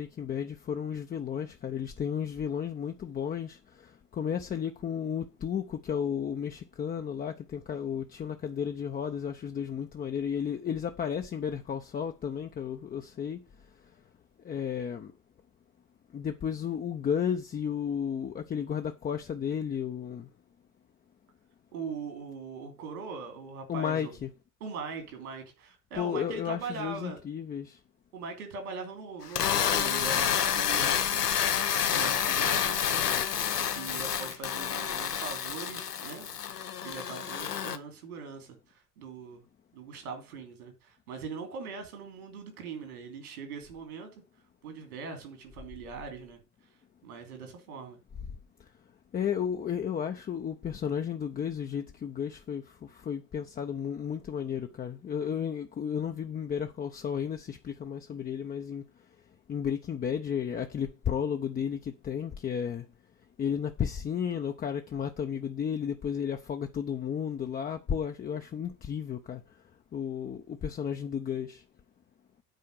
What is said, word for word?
Breaking Bad foram os vilões, cara. Eles têm uns vilões muito bons. Começa ali com o Tuco, que é o, o mexicano lá, que tem o, o tio na cadeira de rodas. Eu acho os dois muito maneiros. E ele, eles aparecem em Better Call Saul também, que eu, eu sei. É... Depois o, o Gus e o aquele guarda-costa dele, o... O, o, o Coroa, o rapaz... O Mike. O, o Mike, o Mike. É, Pô, o Mike eu, ele eu trabalhava... Acho os incríveis. O Mike ele trabalhava no... no... segurança do, do Gustavo Frings, né? Mas ele não começa no mundo do crime, né? Ele chega a esse momento por diversos motivos familiares, né? Mas é dessa forma. É, eu, eu acho o personagem do Gus, o jeito que o Gus foi, foi pensado mu- muito maneiro, cara. Eu, eu, eu não vi em Better Call Saul ainda, se explica mais sobre ele, mas em, em Breaking Bad, aquele prólogo dele que tem, que é ele na piscina, o cara que mata o amigo dele, depois ele afoga todo mundo lá. Pô, eu acho incrível, cara, o, o personagem do Gus.